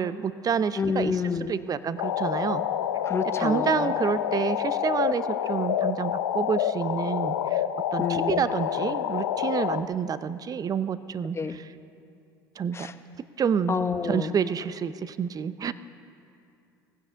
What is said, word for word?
못지않은 시기가 있을 수도 음. 있고 약간 그렇잖아요. 근데 당장 그렇죠. 그럴 때 실생활에서 좀 당장 바꿔볼 수 있는 어떤 음. 팁이라든지 루틴을 만든다든지 이런 것 좀 네. 전달 팁 좀 어. 전수해 주실 수 있으신지.